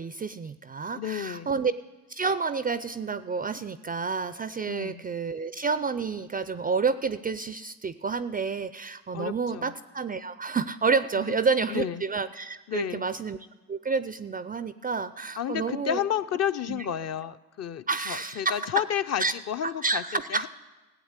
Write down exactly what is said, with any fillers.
있으시니까. 네. 어 근데 시어머니가 해 주신다고 하시니까 사실 네. 그 시어머니가 좀 어렵게 느껴지실 수도 있고 한데 어 너무 어렵죠. 따뜻하네요. 어렵죠. 여전히 네. 어렵지만 또 이렇게 네. 맛있는 미역국을 끓여 주신다고 하니까 아 어 근데 그때 너무 한 번 끓여 주신 네. 거예요. 그 저 제가 첫애 가지고 한국 갔을 때 하